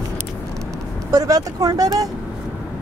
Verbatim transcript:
What about the corn, baby?